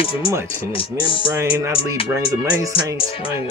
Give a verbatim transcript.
Too much in this membrane. I leave brains of maze hang.